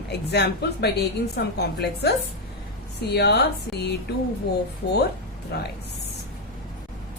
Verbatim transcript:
examples by taking some complexes C r C two O four thrice.